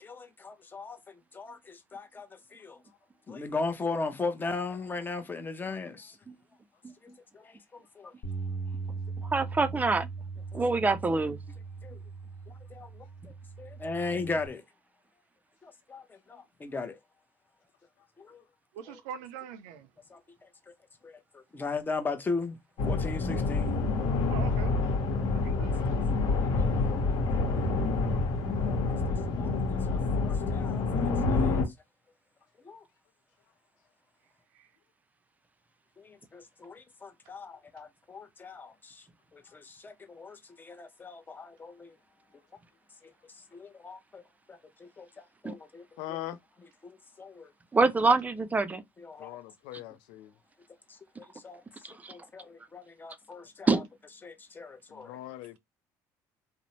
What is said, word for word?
Dillon comes off, and Dart is back on the field. They're going for it on fourth down right now for in the Giants. How the fuck not? What we got to lose? And he got it. He got it. What's the score in the Giants game? Giants down by two, fourteen sixteen. Oh, okay. Just three for nine on four downs, which was second worst in the N F L behind only Huh? Where's the laundry detergent? On the playoff season. Running on first down with the Saints territory.